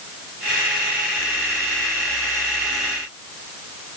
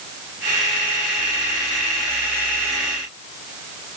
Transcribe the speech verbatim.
(no speech)